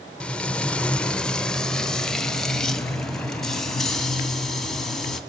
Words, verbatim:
(no speech)